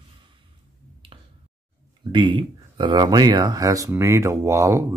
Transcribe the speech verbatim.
D. Ramaiah has made a vow